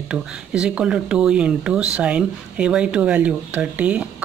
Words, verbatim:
two is equal to two into sine a by two value thirty